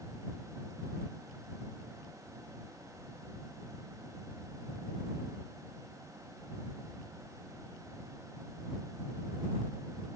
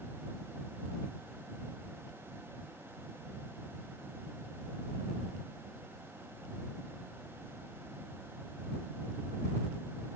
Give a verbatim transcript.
(no speech)